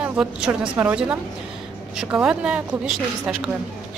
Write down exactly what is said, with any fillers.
Вот черная смородина, шоколадная, клубничная и фисташковая.